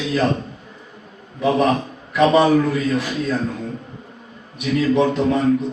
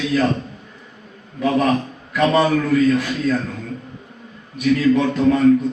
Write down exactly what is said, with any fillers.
বাবা কামাল নুর ইয়াফিয়ানহু যিনি বর্তমান